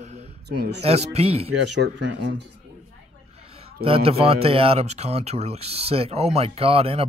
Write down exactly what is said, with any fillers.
It's one of those S P. Yeah, short print ones. That Devontae Adams contour looks sick. Oh my god, and a